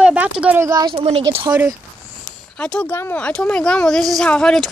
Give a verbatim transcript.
We're about to go there, guys, when it gets harder. I told grandma, I told my grandma this is how hard it's